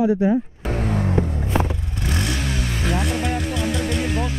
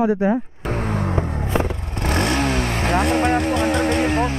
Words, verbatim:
देते हैं यहाँ पर भाई आपको अंदर देखिए बहुत